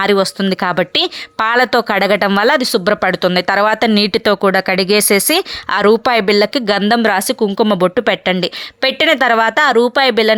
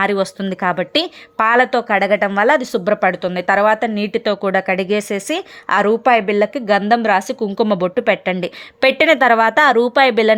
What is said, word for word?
ఆరి వస్తుంది కాబట్టి పాలతో కడగటం వల్ల అది శుభ్రపడుతుంది. తర్వాత నీటితో కూడా కడిగేసేసి ఆ రూపాయి బిళ్ళకి గంధం రాసి కుంకుమ బొట్టు పెట్టండి. పెట్టిన తర్వాత ఆ రూపాయి బిళ్ళ